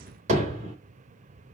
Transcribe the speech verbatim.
(no speech)